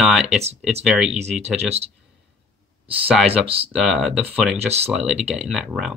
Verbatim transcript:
not, it's it's very easy to just size up uh, the footing just slightly to get in that realm.